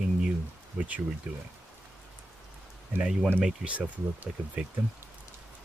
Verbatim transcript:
knew what you were doing. And now you want to make yourself look like a victim?